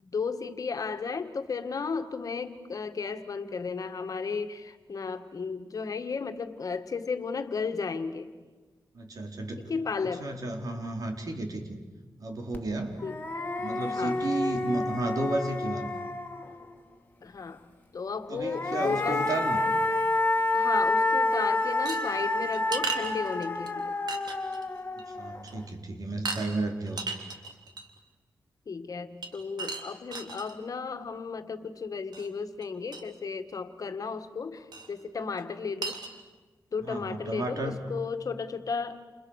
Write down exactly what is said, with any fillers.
दो सीटी आ जाए तो फिर ना तुम्हें अ, गैस बंद कर देना। हमारे ना जो है ये मतलब अच्छे से वो ना गल जाएंगे। अच्छा अच्छा ट- ठीक है अच्छा पालक। अच्छा, हाँ हाँ हाँ, ठीक है ठीक है। अब हो गया। ठीक। मतलब सीटी, हाँ म- हाँ, दो बार सीटी मारी। हाँ। तो अब वो अभी क्या उसको अब उतार लूँ? हाँ उसको उतार के ना साइड में रख दो ठंडे होने के लिए। अच्छा ठीक है ठीक है, मैं साइड में रख दिया उसको। ठीक है। तो अब हम अब ना हम मतलब कुछ वेजिटेबल्स लेंगे कैसे चॉप करना उसको। जैसे टमाटर ले लो। दो हाँ हाँ, टमाटर ले लो टमाटर। उसको छोटा छोटा